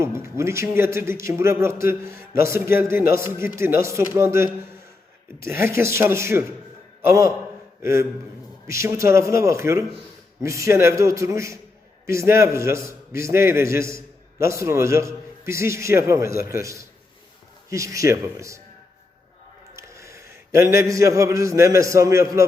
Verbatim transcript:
Bunu kim getirdi, kim buraya bıraktı, nasıl geldi, nasıl gitti, nasıl toplandı? Herkes çalışıyor. Ama e, işin bu tarafına bakıyorum. Müzisyen evde oturmuş. Biz ne yapacağız? Biz ne edeceğiz? Nasıl olacak? Biz hiçbir şey yapamayız arkadaşlar. Hiçbir şey yapamayız. Yani ne biz yapabiliriz, ne mesam yapılabilir.